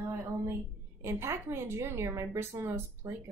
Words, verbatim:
Now I only... In Pac-Man Junior, my Bristlenose Pleco